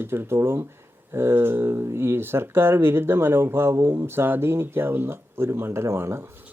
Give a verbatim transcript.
ിടത്തോളം ഈ സർക്കാർ വിരുദ്ധ മനോഭാവവും സ്വാധീനിക്കാവുന്ന ഒരു മണ്ഡലമാണ്